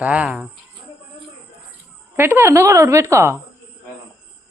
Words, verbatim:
పెట్టుకోరు నువ్వు కూడా ఒకటి పెట్టుకో